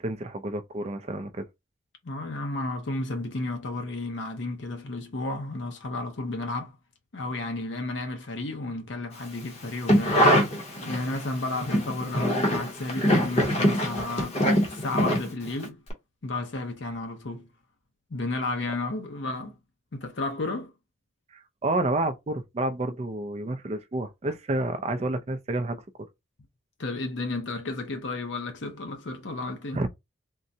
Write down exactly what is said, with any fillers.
تنزل حجوزات كورة مثلا وكده. اه يا عم، أنا على طول مثبتين يعتبر ايه ميعادين كده في الأسبوع، أنا وأصحابي على طول بنلعب. أو يعني لا إما نعمل فريق ونكلم حد يجيب فريق وكده. يعني مثلا بلعب يعتبر ميعاد ثابت يعني الساعة الساعة واحدة بالليل، ده ثابت يعني على طول بنلعب يعني على طول بلعب. أنت بتلعب كورة؟ اه انا بلعب كورة، بلعب برضو يومين في الاسبوع. لسه عايز اقول لك لسه جاي من حجز كورة. طب ايه الدنيا، انت مركزك ايه طيب، ولا كسبت ولا خسرت ولا عملت ايه؟